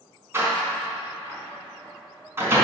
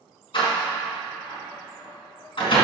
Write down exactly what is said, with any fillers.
(no speech)